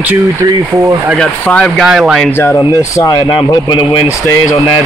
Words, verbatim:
Two, three, four. I got five guy lines out on this side, and I'm hoping the wind stays on that